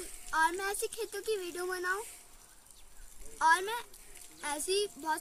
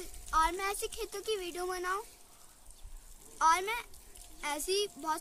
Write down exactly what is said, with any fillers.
और मैं ऐसे खेतों की वीडियो बनाऊं और मैं ऐसी बहुत